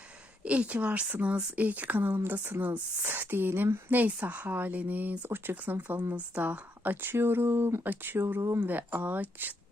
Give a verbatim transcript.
İyi ki varsınız, iyi ki kanalımdasınız diyelim. Neyse haliniz, o çıksın falınızda. Açıyorum, açıyorum ve açtım.